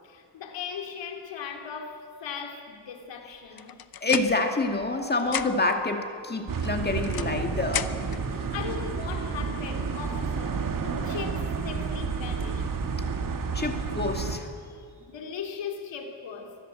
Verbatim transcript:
The ancient chant of self deception. Exactly, no. Somehow the back kept keep not getting lighter. I don't know what happened, officer. Chips suddenly vanished. Chip ghosts. Delicious chip was.